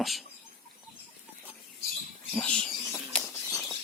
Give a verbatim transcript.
Masz. Masz.